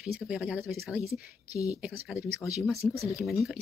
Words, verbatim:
Física foi avaliada através da escala I S E, que é classificada de um score de um a cinco, sendo que um é nunca e